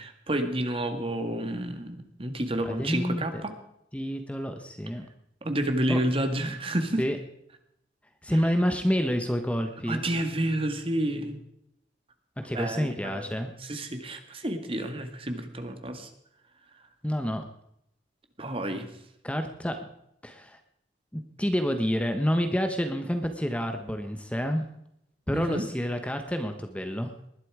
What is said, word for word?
Poi di nuovo un, un titolo con cinque K. Praticamente, titolo, sì. Oddio che bellino il Oh, judge. sì. Sembra di marshmallow i suoi colpi. Oddio è vero, sì. Ok, questo mi Bello. piace. Sì, sì. Ma sai che ti dico, non è così brutta la cosa. No, no. Poi, Carta. Ti devo dire, non mi piace, non mi fa impazzire Arbor in sé, però lo mhm. stile della carta è molto bello.